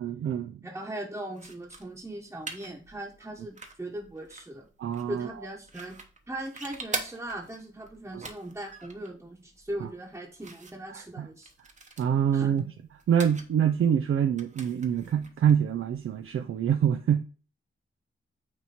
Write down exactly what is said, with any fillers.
嗯嗯，然后还有那种什么重庆小面，他他是绝对不会吃的，啊、就他比较喜欢，他他喜欢吃辣，但是他不喜欢吃那种带红油的东西，所以我觉得还挺难跟他吃在一起。啊，那那听你说你你你看看起来蛮喜欢吃红油的。